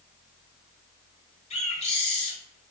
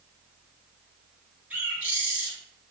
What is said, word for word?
(no speech)